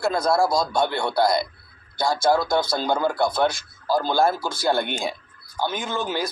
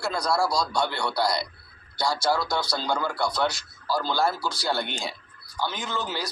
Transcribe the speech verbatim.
का नज़ारा बहुत भव्य होता है, जहां चारों तरफ संगमरमर का फर्श और मुलायम कुर्सियां लगी हैं। अमीर लोग मेज